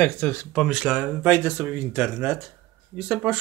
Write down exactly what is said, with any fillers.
Jak to pomyślałem, wejdę sobie w internet i sobie